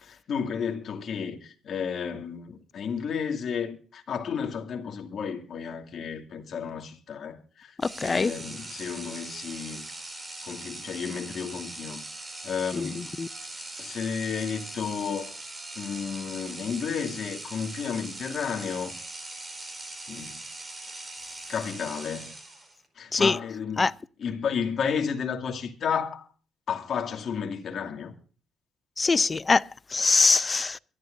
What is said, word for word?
Dunque, hai detto che ehm, è inglese. Ah, tu nel frattempo, se vuoi, puoi anche pensare a una città, eh. Ok. Se, se io dovessi, conti- cioè io mentre io continuo. Ehm, se hai detto mm, è inglese con un clima mediterraneo, mm, capitale, ma Sì, ehm, eh, il, pa- il paese della tua città affaccia sul Mediterraneo? sì, sì, eh.